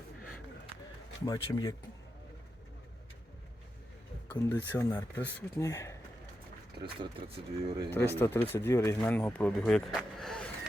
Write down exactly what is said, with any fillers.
Бачимо, є кондиціонер присутній. триста тридцять два оригінального. триста тридцять два оригінального пробігу. Як